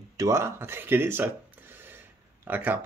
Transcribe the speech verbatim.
Do I? I think it is. I, I can't